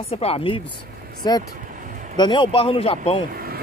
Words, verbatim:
Para amigos, certo? Daniel Barro no Japão.